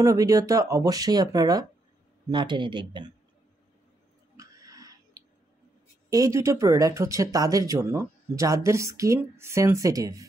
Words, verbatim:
কোনো ভিডিওটা অবশ্যই আপনারা না টেনে দেখবেন। এই দুটো প্রোডাক্ট হচ্ছে তাদের জন্য যাদের স্কিন সেন্সিটিভ।